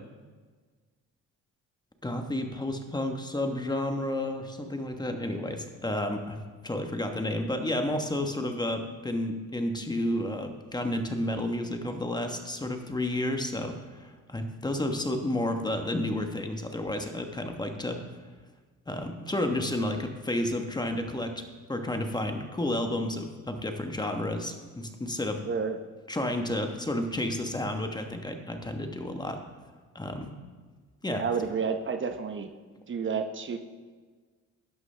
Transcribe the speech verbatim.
gothy post-punk subgenre or something like that. Anyways, um, I totally forgot the name, but yeah, I'm also sort of uh, been into, uh, gotten into metal music over the last sort of three years. So I, those are sort of more of the, the newer things. Otherwise, I kind of like to um, sort of just in like a phase of trying to collect or trying to find cool albums of, of different genres instead of Right. trying to sort of chase the sound, which I think I, I tend to do a lot. Um, Yeah, I yeah. would agree. I, I definitely do that too.